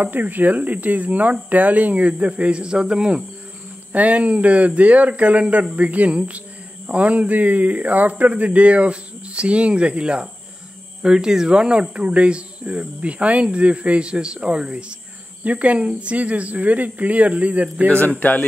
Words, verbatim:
artificial, it is not tallying with the phases of the moon. And uh, their calendar begins on the after the day of seeing the hilal. So it is one or two days uh, behind the phases always. You can see this very clearly that they it doesn't tally